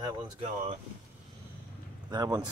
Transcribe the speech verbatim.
That one's gone. That one's